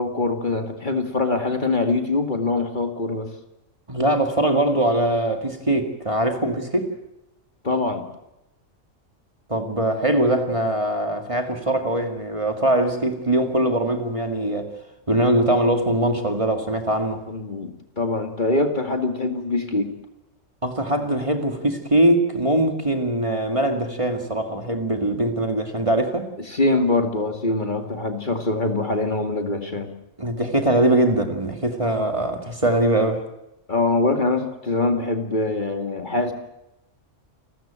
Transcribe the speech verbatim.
كورة كده، انت بتحب تتفرج على حاجة تانية على اليوتيوب ولا هو محتوى كورة بس؟ لا، بتفرج برضو على بيس كيك. عارفهم بيس كيك؟ طبعا. طب حلو ده، احنا في حاجات مشتركة أوي يعني. بتفرج على بيس كيك ليهم كل برامجهم يعني. البرنامج بتاعهم اللي هو اسمه المنشر ده، لو سمعت عنه. طبعا، انت ايه اكتر حد بتحبه في بيس كيك؟ أكتر حد بحبه في بيس كيك ممكن ملك دهشان. الصراحة بحب البنت ملك دهشان ده، عارفها؟ سيم برضه، اه سيم، انا اكتر حد شخص بحبه حاليا هو ملك دهشان. انت حكيتها غريبة جدا، حكيتها تحسها غريبة أوي. اه، بقولك انا مثلا كنت زمان بحب، يعني حاسس